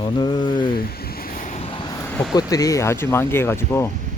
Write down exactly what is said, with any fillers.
오늘 벚꽃들이 아주 만개해 가지고